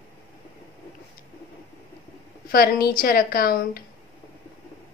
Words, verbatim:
furniture account,